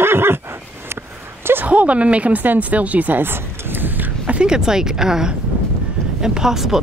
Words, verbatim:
Just hold them and make them stand still, she says. I think it's like uh, impossible